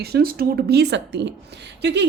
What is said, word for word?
टूट भी सकती हैं, क्योंकि